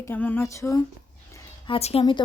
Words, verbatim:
কেমন আছো? আজকে আমি